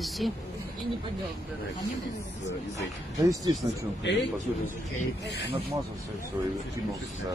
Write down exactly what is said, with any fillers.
И не подел. Да, естественно, что он подел. Он отмазался и все, и кинулся.